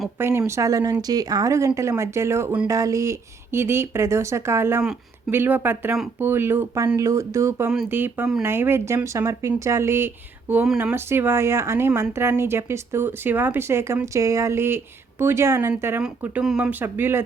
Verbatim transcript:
ముప్పై నిమిషాల నుంచి ఆరు గంటల మధ్యలో ఉండాలి. ఇది ప్రదోషకాలం. బిల్వపత్రం, పూలు, పండ్లు, ధూపం, దీపం, నైవేద్యం సమర్పించాలి. ఓం నమశివాయ అనే మంత్రాన్ని జపిస్తూ శివాభిషేకం చేయాలి. పూజ అనంతరం కుటుంబం సభ్యులతో